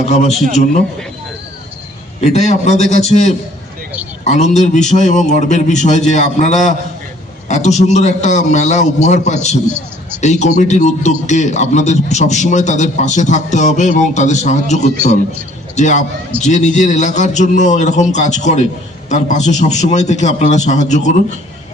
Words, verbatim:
এলাকাবাসীর জন্য এটাই আপনাদের কাছে আনন্দের বিষয় এবং গর্বের বিষয় যে আপনারা এত সুন্দর একটা মেলা উপহার পাচ্ছেন। এই কমিটির উদ্যোগকে আপনাদের সবসময় তাদের পাশে থাকতে হবে এবং তাদের সাহায্য করতে হবে। যে যে নিজের এলাকার জন্য এরকম কাজ করে তার পাশে সবসময় থেকে আপনারা সাহায্য করুন।